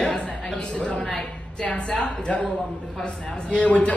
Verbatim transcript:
doesn't it? It used to dominate down south. It's yep. all along the coast now, isn't it? Yeah, we're